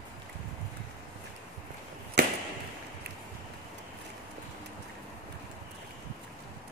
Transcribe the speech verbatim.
(no speech)